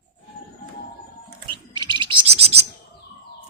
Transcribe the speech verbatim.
(no speech)